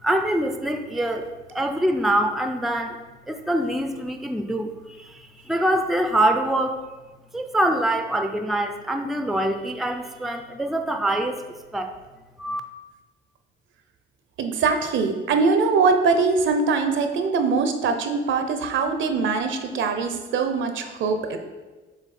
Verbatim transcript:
And a listening ear every now and then is the least we can do because their hard work keeps our life organized and their loyalty and strength deserve the highest respect. Exactly. And you know what, buddy? Sometimes I think the most touching part is how they manage to carry so much hope in.